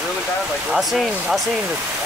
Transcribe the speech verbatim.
I seen, I seen the